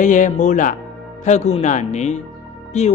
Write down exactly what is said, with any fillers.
Ye Mola, Paguna ne,